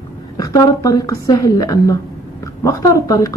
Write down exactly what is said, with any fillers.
اختار الطريق السهل لأنه ما اختار الطريق